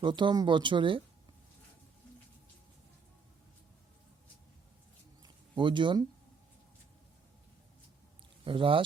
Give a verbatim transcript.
প্রথম বছরে ওজন হ্রাস